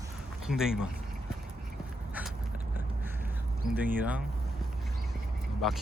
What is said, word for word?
궁뎅이만. 궁뎅이랑